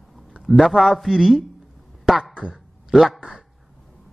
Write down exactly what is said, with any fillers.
dafa firi tàkk lakk